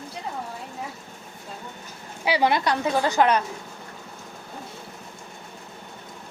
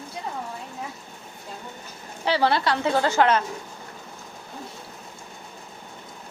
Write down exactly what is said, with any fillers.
এই বানা কান থেকে ওটা সরা।